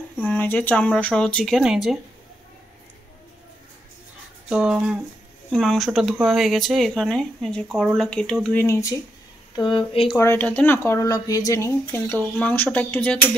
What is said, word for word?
এই যে চামড়া সহ চিকেন। এই যে তো মাংসটা ধোয়া হয়ে গেছে। এখানে এই যে করলা কেটেও ধুয়ে নিয়েছি। তো এই কড়াইটাতে না করলা ভেজে নিই, কিন্তু মাংসটা একটু যেহেতু